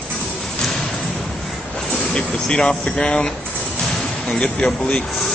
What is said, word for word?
Take the feet off the ground and get the obliques.